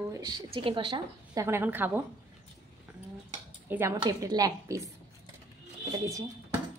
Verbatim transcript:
Chicken কষা তো এখন এখন খাবো। এই যে আমার ফেভারিট লেগ পিস এটা দিয়েছি।